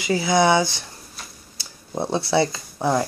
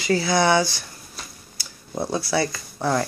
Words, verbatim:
She has what looks like, all right,